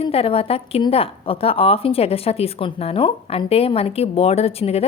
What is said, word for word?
తర్వాత కింద ఒక హాఫ్ ఇంచ్ ఎక్స్ట్రా తీసుకుంటున్నాను. అంటే మనకి బార్డర్ వచ్చింది కదా,